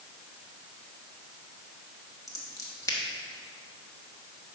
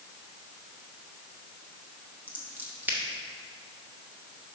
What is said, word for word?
(no speech)